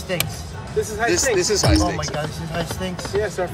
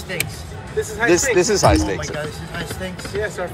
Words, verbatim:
Stinks. This is high this, stakes. This is high stakes. Oh my God, this is high stakes. Yes, sir.